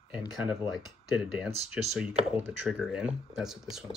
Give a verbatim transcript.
and kind of like did a dance just so you could hold the trigger in. That's what this one's